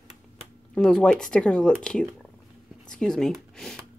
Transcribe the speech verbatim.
And those white stickers look cute. Excuse me.